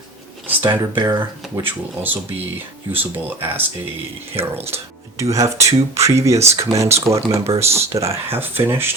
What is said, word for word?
standard bearer, which will also be usable as a herald. I do have two previous Command Squad members that I have finished.